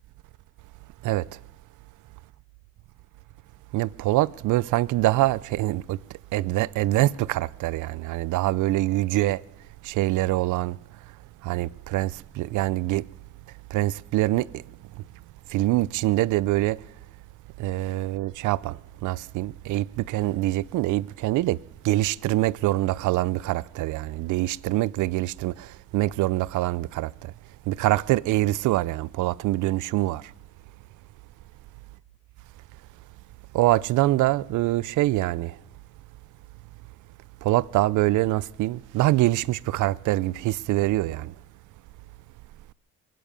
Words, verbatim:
Evet. Ya Polat böyle sanki daha şey, adva- advanced bir karakter yani. Hani daha böyle yüce şeyleri olan, hani prensip yani ge- prensiplerini filmin içinde de böyle eee, şey yapan, nasıl diyeyim, eğip büken diyecektim de eğip büken değil de geliştirmek zorunda kalan bir karakter yani. Değiştirmek ve geliştirmek zorunda kalan bir karakter. Bir karakter eğrisi var yani. Polat'ın bir dönüşümü var. O açıdan da e, şey yani, Polat daha böyle nasıl diyeyim, daha gelişmiş bir karakter gibi hissi veriyor yani.